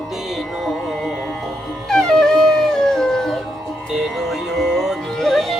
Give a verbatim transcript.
দিন